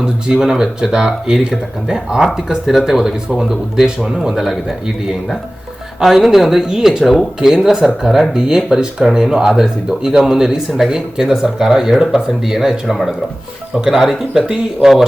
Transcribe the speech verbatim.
ಒಂದು ಜೀವನ ವೆಚ್ಚದ ಏರಿಕೆ ತಕ್ಕಂತೆ ಆರ್ಥಿಕ ಸ್ಥಿರತೆ ಒದಗಿಸುವ ಒಂದು ಉದ್ದೇಶವನ್ನು ಹೊಂದಲಾಗಿದೆ ಈ ಡಿ ಎಯಿಂದ. ಇನ್ನೊಂದೇನೆಂದರೆ ಈ ಹೆಚ್ಚಳವು ಕೇಂದ್ರ ಸರ್ಕಾರ ಡಿ ಎ ಪರಿಷ್ಕರಣೆಯನ್ನು ಆಧರಿಸಿದ್ದು. ಈಗ ಮುಂದೆ ರೀಸೆಂಟ್ ಆಗಿ ಕೇಂದ್ರ ಸರ್ಕಾರ ಎರಡು ಪರ್ಸೆಂಟ್ ಡಿ ಎನ ಹೆಚ್ಚಳ ಮಾಡಿದ್ರು. ಓಕೆನಾ, ಆ ರೀತಿ ಪ್ರತಿ